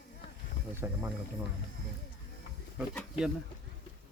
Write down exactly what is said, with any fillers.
เราใส่น้ำมันก่อนตัวหน่อยเราเคี่ยนนะ